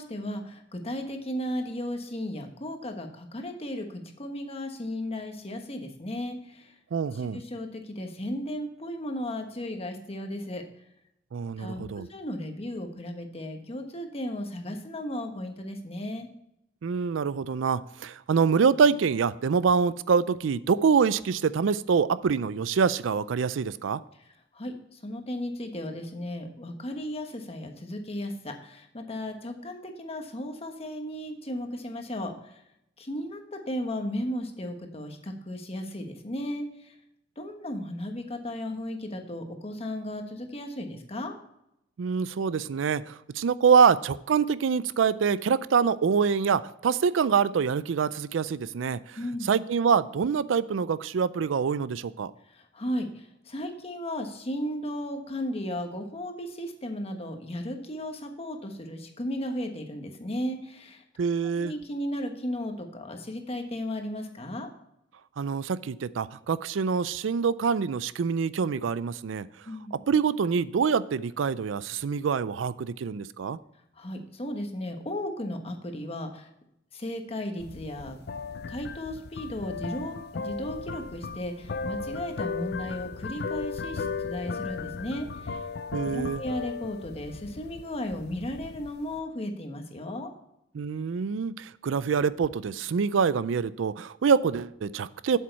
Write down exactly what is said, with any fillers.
しては、具体的な利用シーンや効果が書かれている口コミが信頼しやすいですね。うんうん。抽象的で宣伝っぽいものは注意が必要です。ああ、なるまた、ほど。複数のレビューを比べて共通点を探すのもポイントですね。うん、なるほどな。あの、無料体験やデモ版を使うとき、どこを意識して試すとアプリの良し悪しがわかりやすいですか？はい、その点についてはですね、分かりやすさや続けやすさ、また直感的な操作性に注目しましょう。気になった点はメモしておくと比較しやすいですね。どんな学び方や雰囲気だとお子さんが続けやすいですか？うん、そうですね。うちの子は直感的に使えて、キャラクターの応援や達成感があるとやる気が続きやすいですね。うん。最近はどんなタイプの学習アプリが多いのでしょうか？はい。最近は振動管理やご褒美システムなどやる気をサポートする仕組みが増えているんですね。へえ。特に気になる機能とか知りたい点はありますか？あの、さっき言ってた学習の進度管理の仕組みに興味がありますね。うん。アプリごとにどうやって理解度や進み具合を把握できるんですか？はい、そうですね。多くのアプリは正解率や回答スピードを自動自動記録して、間違えた問題を繰り返し出題するんですね。へえ。グラフやレポートで進み具合を見られるのも増えていますよ。うーん、グラフやレポートで進み具合が見えると、親子で弱点